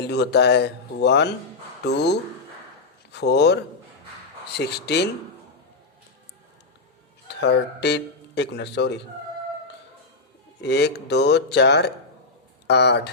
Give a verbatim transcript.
value होता है one two four sixteen thirty एक मिनट सॉरी एक दो चार आठ